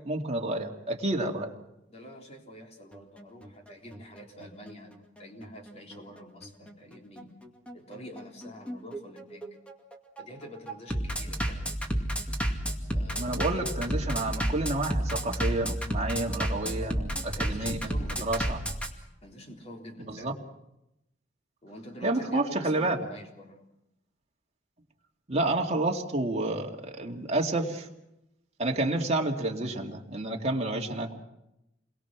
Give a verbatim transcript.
ممكن اتغير، اكيد هتغير. ده اللي انا شايفه هيحصل برضه. لما اروح هتعجبني حاجات في المانيا، هتعجبني حاجات في العيشه بره مصر، هتعجبني الطريقه نفسها، النظافه اللي هناك. فدي هتبقى ترانزيشن كبير الصراحه. ما انا بقول لك ترانزيشن من كل النواحي، ثقافيا واجتماعيا ولغويا واكاديميا ودراسه. ترانزيشن تخوف جدا. بالظبط. هو انت هي ما دلوقتي تخافش، خلي بالك. عايش بره؟ لا انا خلصت وللاسف انا كان نفسي اعمل ترانزيشن ده، ان انا اكمل واعيش هناك